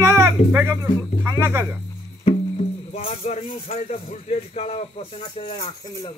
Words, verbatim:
ठंडा कर बड़ा गर्मी उठाए तो वोल्टेज काला पसीना चले आंखें में लग